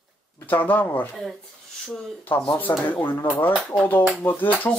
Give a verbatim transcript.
Bir tane daha mı var? Evet. Şu tamam sonra... sen oyununa bak. O da olmadı. Çok